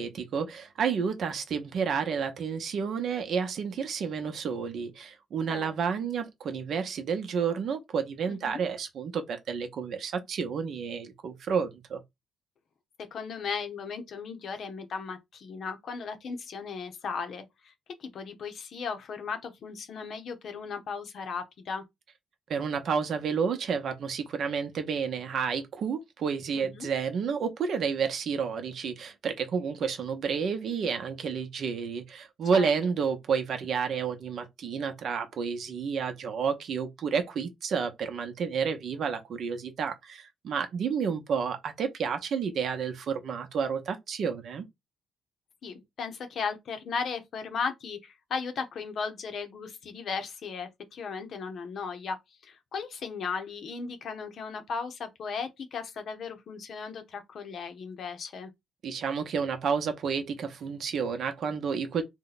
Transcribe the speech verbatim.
etico aiuta a stemperare la tensione e a sentirsi meno soli. Una lavagna con i versi del giorno può Mh-mh. diventare spunto per delle conversazioni e il confronto. Secondo me il momento migliore è metà mattina, quando la tensione sale. Che tipo di poesia o formato funziona meglio per una pausa rapida? Per una pausa veloce vanno sicuramente bene haiku, poesie Mhm. zen oppure dei versi ironici, perché comunque sono brevi e anche leggeri. Certo. Volendo puoi variare ogni mattina tra poesia, giochi oppure quiz per mantenere viva la curiosità. Ma dimmi un po', a te piace l'idea del formato a rotazione? Sì, penso che alternare formati aiuta a coinvolgere gusti diversi e effettivamente non annoia. Quali segnali indicano che una pausa poetica sta davvero funzionando tra colleghi, invece? Diciamo che una pausa poetica funziona quando i